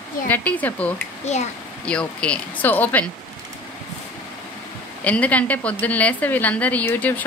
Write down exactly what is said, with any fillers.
గట్టిగా చెప్పు. Okay, so open. ఎందుకంటే పొద్దున్న లేస్తే వీళ్ళందరూ యూట్యూబ్